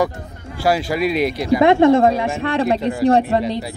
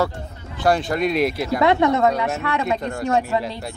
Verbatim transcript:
Sansa Lilékét nem tudtam fölvenni, kitöröltem, illetve